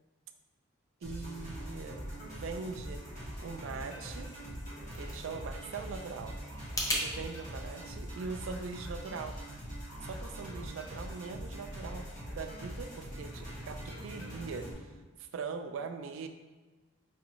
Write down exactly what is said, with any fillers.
e vende um mate, ele chama Marcelo Natural. Ele vende um mate e um sanduíche natural. Só que o sanduíche natural é menos natural da vida, porque tipo catupiry, frango, amê,